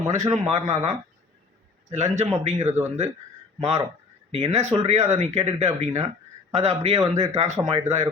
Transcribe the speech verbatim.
மனுஷனும் மாறினாதான் லஞ்சம் அப்படிங்கிறது வந்து மாறும். நீ என்ன சொல்கிறியோ அதை நீ கேட்டுக்கிட்ட அப்படின்னா அது அப்படியே வந்து ட்ரான்ஸ்ஃபார்ம் ஆகிட்டு தான் இருக்கும்.